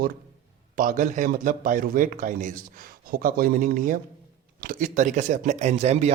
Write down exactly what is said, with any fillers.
और पागल है मतलब पायरुवेट काइनेज, हो का कोई मीनिंग नहीं है। तो इस तरीके से अपने एंजाइम भी